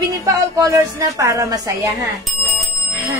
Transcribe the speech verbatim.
Pink pa all colors na para masaya ha.